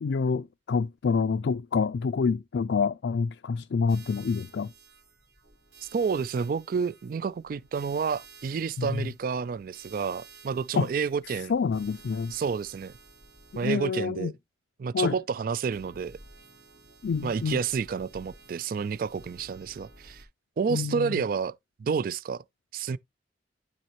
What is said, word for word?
よかったら、あの、どっか、どこ行ったか、あの、聞かせてもらってもいいですか？そうですね。僕、にカ国行ったのは、イギリスとアメリうん。カなんですが、まあ、どっちもあ、英語圏、そうなんですね。そうですね。まあ、英語圏えで、え、まあ、ちょはい。こっと話せるので、うん、まあ、行きやうん、すいかなと思って、そのにカ国にしたんですが、オーストラリうん。アはどうですか？住